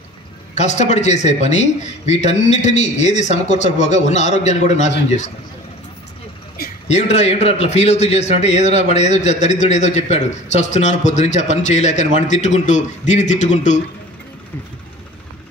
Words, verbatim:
కష్టపడి చేసే పని వీటన్నిటినీ ఏది సమకూర్చకపోగా ఉన్న ఆరోగ్యాన్ని కూడా నాశనం చేస్తుంది. ఏమిట్రా ఏమిట్రా అట్లా ఫీల్ అవుతూ చేస్తున్నట్టే ఏదో వాడు ఏదో దరిద్రుడు ఏదో చెప్పాడు, చస్తున్నాను పొద్దు నుంచి ఆ పని చేయలేకని వాడిని తిట్టుకుంటూ దీన్ని తిట్టుకుంటూ